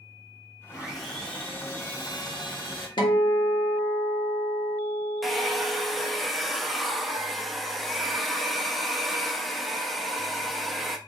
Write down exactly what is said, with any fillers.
(no speech)